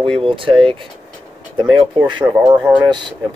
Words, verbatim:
We will take the male portion of our harness and